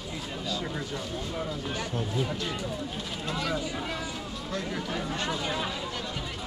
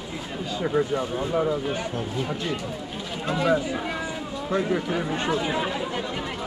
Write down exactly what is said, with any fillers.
Teşekkür ederim. Allah razı olsun. Hacı. Ben köy götürüm iş olsun.